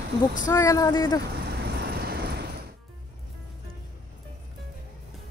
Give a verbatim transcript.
Buksayan na dito.